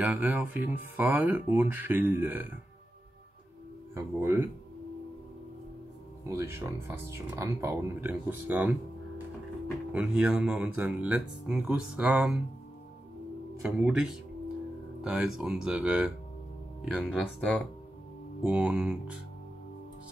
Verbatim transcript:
auf jeden Fall und Schilde. Jawohl. Muss ich schon fast schon anbauen mit dem Gussrahmen. Und hier haben wir unseren letzten Gussrahmen, vermute ich. Da ist unsere Ihren Raster und